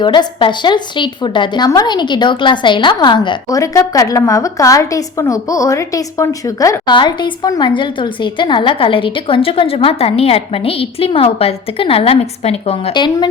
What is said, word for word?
இதோட special street food அது. நம்மளும் இன்னைக்கு டோக்லா செய்யலாம் வாங்க. ஒரு கப் கடலை மாவு, கால் டீஸ்பூன் உப்பு, ஒரு டீஸ்பூன் சுகர், கால் டீஸ்பூன் மஞ்சள் தூள் சேர்த்து நல்லா கலரிட்டு கொஞ்சம் கொஞ்சமா தண்ணி ஆட் பண்ணி இட்லி மாவு பதத்துக்கு நல்லா மிக்ஸ் பண்ணிக்கோங்க. Ten minutes